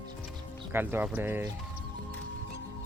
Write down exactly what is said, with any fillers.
કાલ તો આપણે